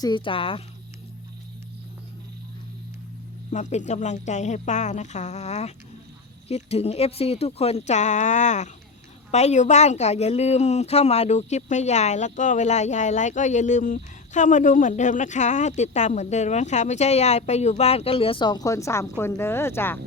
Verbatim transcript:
ซีจ๋ามาเป็นกำลังใจให้ป้านะคะคิดถึง เอฟ ซี ทุกคนจ้าไปอยู่บ้านก็อย่าลืมเข้ามาดูคลิปแม่ยายแล้วก็เวลายายไลฟ์ก็อย่าลืมเข้ามาดูเหมือนเดิมนะคะติดตามเหมือนเดิมนะคะไม่ใช่ยายไปอยู่บ้านก็เหลือสองคนสามคนเด้อจ้า